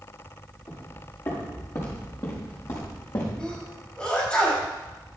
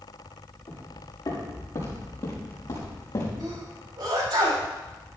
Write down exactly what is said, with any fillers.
(no speech)